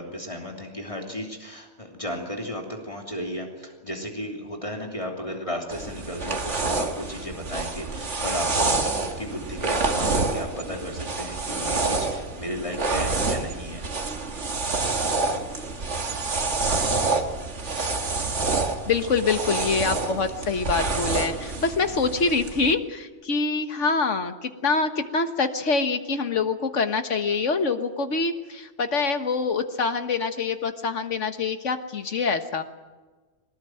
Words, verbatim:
पे सहमत हैं कि हर चीज़ जानकारी जो आप तक पहुंच रही है, जैसे कि होता है ना कि आप अगर रास्ते से निकलते हैं तो आपको चीज़ें बताएंगे और आपकी बुद्धि का इस्तेमाल करके आप पता कर सकते हैं कि मेरे लाइफ में या नहीं है। बिल्कुल बिल्कुल, ये आप बहुत सही बात बोले हैं। बस मैं सोच ही रही थी कि हाँ, कितना कितना सच है ये कि हम लोगों को करना चाहिए ये, और लोगों को भी पता है वो उत्साहन देना चाहिए, प्रोत्साहन देना चाहिए कि आप कीजिए ऐसा।